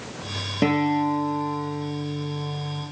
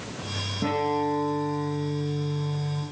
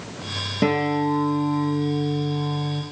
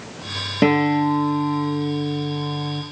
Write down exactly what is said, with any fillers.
(no speech)